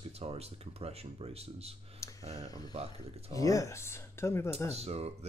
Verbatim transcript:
guitar is the compression braces uh, on the back of the guitar. Yes, tell me about that. So